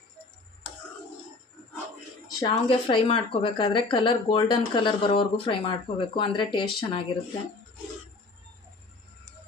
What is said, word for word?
ಶಾವಿಗೆ fry ಮಾಡ್ಕೋಬೇಕಾದ್ರೆ colour golden colour ಬರೋವರೆಗೂ fry ಮಾಡ್ಕೋಬೇಕು, ಅಂದರೆ ಟೇಸ್ಟ್ ಚೆನ್ನಾಗಿರುತ್ತೆ.